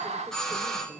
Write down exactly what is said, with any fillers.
perfectamente